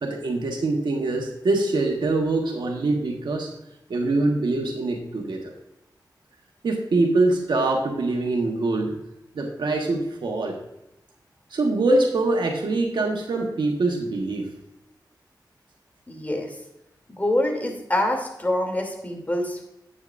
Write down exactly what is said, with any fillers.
But the interesting thing is, this shelter works only because everyone believes in it together. If people stopped believing in gold, the price would fall. So gold's power actually comes from people's belief. Yes, gold is as strong as people's